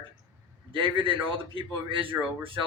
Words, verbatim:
David and all the people of Israel were celebrating